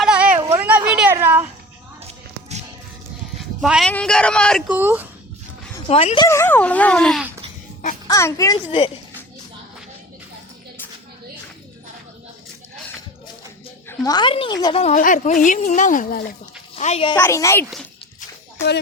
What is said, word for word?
ஒழுங்கா வீடியோடா பயங்கரமா இருக்கு வந்து அவ்வளோதான் ஆ கிழிஞ்சுது மார்னிங் இந்த இடம் நல்லா இருக்கும் ஈவினிங் தான் நல்லா இருக்கும் சாரி நைட்